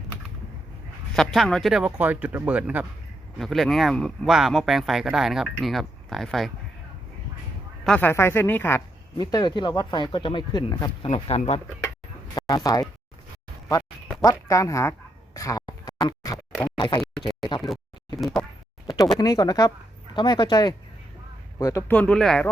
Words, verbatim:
สับช่างเราจะเรียกว่าคอยจุดระเบิดนะครับเราก็เรียกง่ายๆว่าหม้อแปลงไฟก็ได้นะครับนี่ครับสายไฟถ้าสายไฟเส้นนี้ขาดมิเตอร์ที่เราวัดไฟก็จะไม่ขึ้นนะครับสำหรับการวัดการสายวัดวัดการหาขาดการขับของสายไฟเฉยๆครับดูคลิปนี้ก็จบไว้แค่นี้ก่อนนะครับถ้าไม่เข้าใจเปิดทบทวนดูหลายๆรอบ